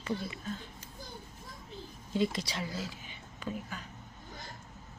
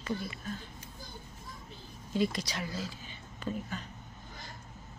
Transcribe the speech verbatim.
뿌리가 이렇게 잘 내려요. 뿌리가